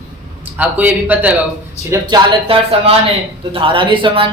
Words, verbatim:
आपको ये भी पता है बाबू, जब चालकदार समान है तो धारा भी समान